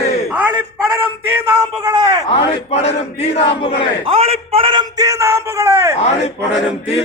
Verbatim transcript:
ആളിപ്പടരും തീനാമ്പുകളെ ആളിപ്പടരും തീനാമ്പുകളെ ആളിപ്പടരും തീനാമ്പുകളെ ആളിപ്പടരും തീ